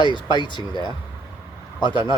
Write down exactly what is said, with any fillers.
It's baiting there. I don't know.